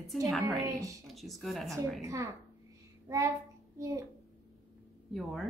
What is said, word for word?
It's in handwriting. She's good at handwriting. Come. Love you. Your.